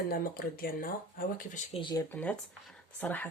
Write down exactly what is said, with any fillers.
المقرد ديالنا ها هو كيفاش كيجي البنات. صراحه